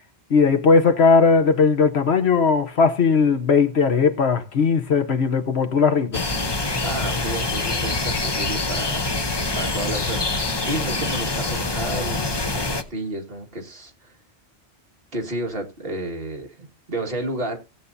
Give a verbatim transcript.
Y de ahí puedes sacar, eh, dependiendo del tamaño, fácil veinte arepas, quince dependiendo de cómo tú las rindas. Ah, sí, entonces son accesibles para, para todas las edades. Sí, no es como los tacos acá, las tortillas, ¿no? Que es, que sí, o sea, eh, de, o sea, hay lugar